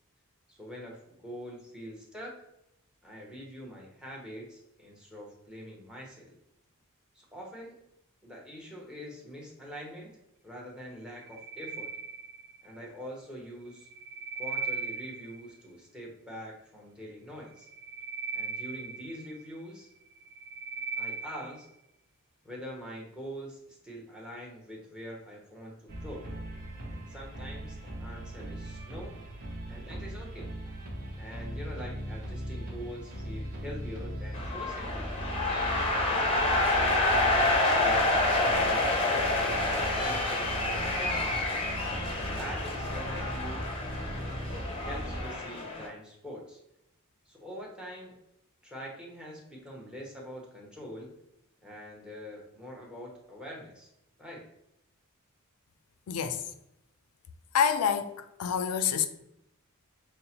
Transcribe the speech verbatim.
So when a goal feels stuck, I review my habits instead of blaming myself. So often the issue is misalignment rather than lack of effort. And I also use quarterly reviews to step back from daily noise. And during these reviews, I ask whether my goals still align with where I want to grow. And sometimes the answer is no, and that is okay. And you know, like adjusting goals feel healthier than forcing them. And that external view helps me see blind spots. So over time, tracking has become less about control and uh, more about awareness, right? Yes, I like how your system